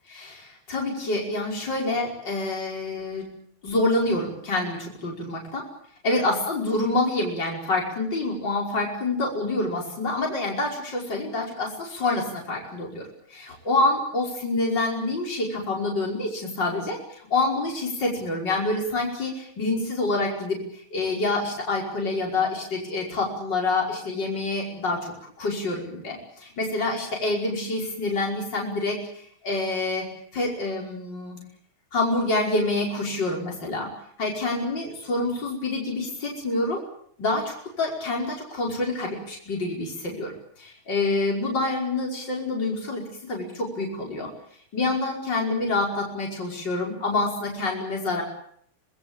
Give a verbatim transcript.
Tabii ki. Yani, şöyle, eee, zorlanıyorum kendimi çok durdurmakta. Evet, aslında durmalıyım, yani, farkındayım. O an farkında oluyorum aslında ama da, yani, daha çok şöyle söyleyeyim, daha çok aslında sonrasında farkında oluyorum. O an o sinirlendiğim şey kafamda döndüğü için sadece, o an bunu hiç hissetmiyorum. Yani, böyle, sanki bilinçsiz olarak gidip, eee, ya, işte, alkole ya da, işte, eee, tatlılara, işte, yemeğe daha çok koşuyorum gibi. Mesela, işte, evde bir şeye sinirlendiysem direkt, eee, fe emm, hamburger yemeye koşuyorum mesela. Hani, kendimi sorumsuz biri gibi hissetmiyorum. Daha çok da kendimden çok kontrolü kaybetmiş biri gibi hissediyorum. Eee, bu davranışların da duygusal etkisi tabii ki çok büyük oluyor. Bir yandan kendimi rahatlatmaya çalışıyorum ama aslında kendime zarar